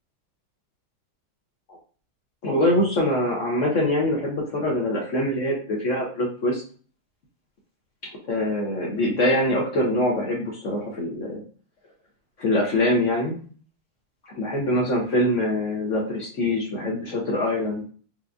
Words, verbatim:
والله بص انا عامه يعني بحب اتفرج على الافلام اللي هي بيبقى فيها بلوت تويست. آه دي ده يعني اكتر نوع بحبه الصراحه في ال- في الافلام يعني. بحب مثلا فيلم ذا برستيج، بحب شاتر ايلاند.